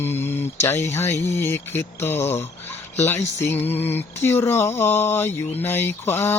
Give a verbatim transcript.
ใจให้คือต่อหลายสิ่งที่รออยู่ในความ